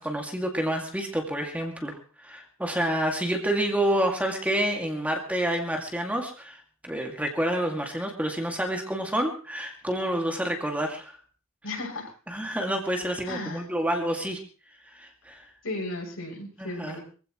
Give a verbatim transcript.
conocido que no has visto, por ejemplo. O sea, si yo te digo, ¿sabes qué? En Marte hay marcianos, pe- recuerda a los marcianos, pero si no sabes cómo son, ¿cómo los vas a recordar? No puede ser así como que muy global, o sí. Sí, no, sí, sí es Ajá. verdad.